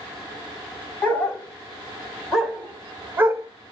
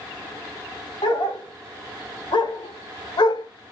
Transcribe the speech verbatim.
(no speech)